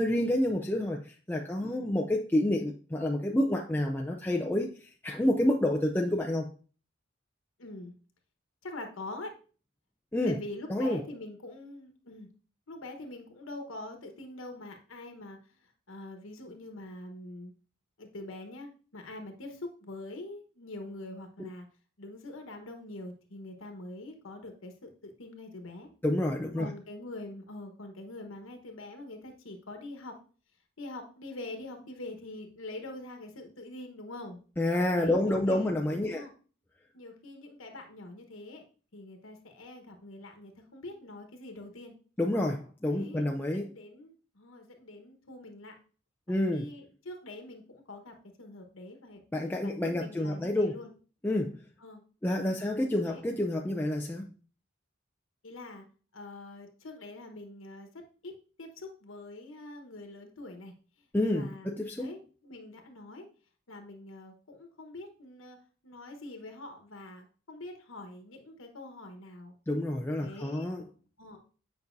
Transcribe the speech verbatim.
Riêng cá nhân một xíu thôi, là có một cái kỷ niệm hoặc là một cái bước ngoặt nào mà nó thay đổi hẳn một cái mức độ tự tin của bạn hông? Ừm, chắc là có ấy. Ừm, Tại vì lúc có bé luôn. thì mình cũng ừm, lúc bé thì mình cũng đâu có tự tin đâu mà ai mà, ờ, ví dụ như mà, ừm, ờ, từ bé nhá, mà ai mà tiếp xúc với nhiều người hoặc là đứng giữa đám đông nhiều thì người ta mới có được cái sự tự tin ngay từ bé. Đúng rồi, đúng rồi. Còn cái người ờ, còn cái người mà ngay từ bé mà người ta chỉ có đi học, đi học, đi về, đi học, đi về thì lấy đâu ra cái sự tự tin, đúng không? À, Đấy, đúng, nhiều đúng, đúng, khi mình đồng ý nha. ờ, nhiều khi những cái bạn nhỏ như thế ấy, thì người ta sẽ gặp người lạ, người ta không biết nói cái gì đầu tiên. Đúng rồi, đúng, mình Đấy, đồng ý. dẫn đến ờ, dẫn đến thu mình lại. Và Ừm. khi trước đấy mình cũng có gặp cái trường hợp đấy và Bạn cả bản bạn thân gặp mình trường là hợp như đấy thế luôn. luôn. Ừm, Ờ, là là sao? Cái trường hợp đấy. cái trường hợp như vậy là sao? Ý là, ờ, trước đấy là mình, ờ, rất ít tiếp xúc với, ơ, người lớn tuổi này. Ừm, Và ít tiếp xúc. đấy, mình đã nói là mình, ờ, cũng không biết, ơ, nói gì với họ và không biết hỏi những cái câu hỏi nào. Đúng rồi, rất là Đấy, khó. ờ.